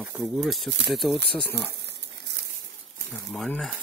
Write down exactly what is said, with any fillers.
В кругу растет вот эта вот сосна. Нормально.